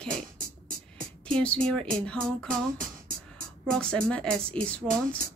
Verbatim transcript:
Okay. TeamViewer in Hong Kong. Roxanne as is want.